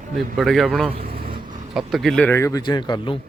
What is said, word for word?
ਨਿਬੜ ਗਿਆ ਆਪਣਾ। ਸੱਤ ਕਿੱਲੇ ਰਹਿ ਗਏ ਵਿੱਚ ਕੱਲ ਨੂੰ।